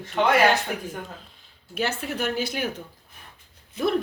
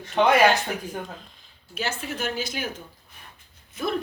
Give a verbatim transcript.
সবাই আসতো, গ্যাস থেকে জল নিয়ে আসলেই হতো। দূর